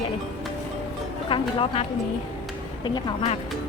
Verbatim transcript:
เลยทุกครั้งที่รอพาร์ทตัวนี้จะเงียบเหงามาก